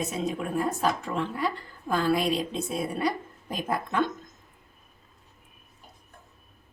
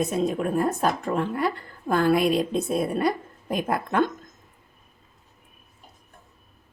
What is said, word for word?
செஞ்சு கொடுங்க, சாப்பிட்ருவாங்க. வாங்க இது எப்படி செய்யுதுன்னு போய் பார்க்கலாம்.